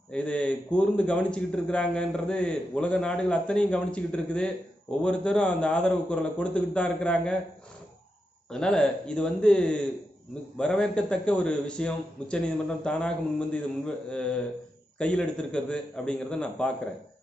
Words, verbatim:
இது கூர்ந்து கவனிச்சுக்கிட்டு இருக்கிறாங்கன்றது உலக நாடுகள் அத்தனையும் கவனிச்சுக்கிட்டு இருக்குது. ஒவ்வொருத்தரும் அந்த ஆதரவு குரலை கொடுத்துக்கிட்டு தான் இருக்கிறாங்க. அதனால் இது வந்து வரவேற்கத்தக்க ஒரு விஷயம். உச்சநீதிமன்றம் தானாக முன்வந்து இதை முன் கையில் எடுத்திருக்கிறது அப்படிங்கிறத நான் பார்க்குறேன்.